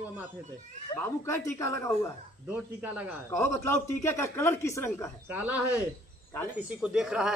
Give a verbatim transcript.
माथे पे बाबू क्या टीका लगा हुआ है? दो टीका लगा है। कहो बतलाओ टीके का कलर किस रंग का है? काला है। काला किसी को देख रहा है?